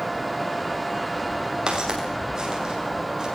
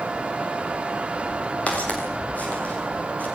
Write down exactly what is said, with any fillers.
(no speech)